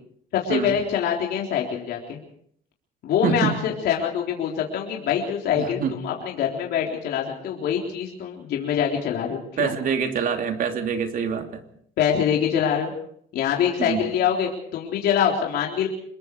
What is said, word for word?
सबसे हुँ, पहले हुँ। चलाते क्या है साइकिल जाके। वो मैं आपसे सहमत होके बोल सकता हूँ कि भाई जो साइकिल तुम अपने घर में बैठ के चला सकते हो, वही चीज़ तुम जिम में जाके चला रहे हो क्यों? पैसे दे के चला रहे हैं, पैसे दे के, सही बात है। पैसे देके चला रहे हो। यहाँ भी एक साइकिल ले हुँ। आओगे, तुम भी चलाओ, सामान भी